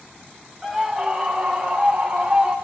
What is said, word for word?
(no speech)